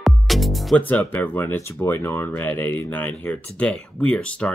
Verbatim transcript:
What's up, everyone? It's your boy Norn Rad eighty-nine here. Today we are starting